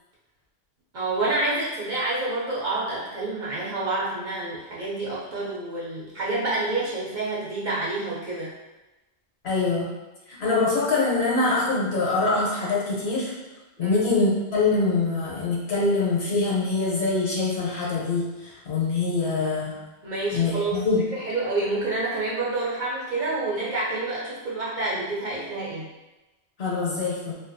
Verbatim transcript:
آه، وأنا عايزة تصدقي عايزة برضه أقعد أتكلم معاها وأعرف منها الحاجات دي أكتر، والحاجات بقى اللي هي شايفاها جديدة عليها وكده. أيوه. أنا بافكّر إن أنا آخُد آرائها في حاجات كتير، ونيجي نتكلّم نتكلّم فيها إن هي إزاي شايفة الحاجة دي، أو إن هي ماشي ن خلاص، دي ناخُد فكرة حلوة أوي، ممكن أنا كمان برضه أروح أعمل كده، ونرجع تاني بقى نشوف كل واحدة أجوبتها قالت لها إيه. خلاص زي الفل.